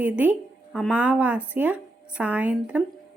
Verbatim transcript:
ఇది అమావాస్య సాయంత్రం